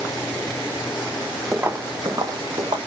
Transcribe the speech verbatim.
(no speech)